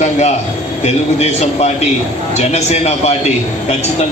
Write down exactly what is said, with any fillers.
Telugu Desam party, Janasena party ఖచ్చితంగా